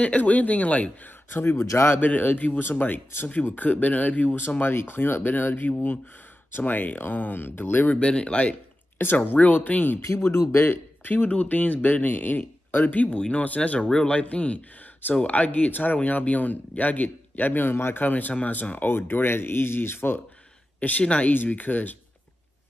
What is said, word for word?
That's weird thinking, like, some people drive better than other people. Somebody, some people cook better than other people. Somebody clean up better than other people. Somebody um deliver better. Like, it's a real thing. People do better. People do things better than any other people. You know what I'm saying? That's a real life thing. So I get tired when y'all be on. Y'all get y'all be on my comments talking about something. Oh, DoorDash easy as fuck. It's shit not easy because